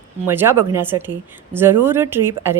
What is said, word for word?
मजा बघण्यासाठी जरूर ट्रिप अरेंज